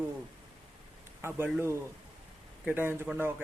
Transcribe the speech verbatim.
ఆ బళ్ళు కేటాయించకుండా ఒక